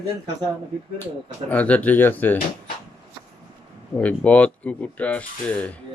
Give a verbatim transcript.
আচ্ছা ঠিক আছে, ওই বদ কুকুরটা আসছে।